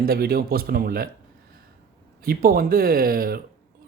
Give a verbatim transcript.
இந்த வீடியோவும் போஸ்ட் பண்ண முடியல. இப்போ வந்து